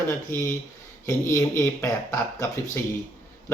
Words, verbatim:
นาทีเห็น อี เอ็ม เอ แปดตัดกับสิบสี่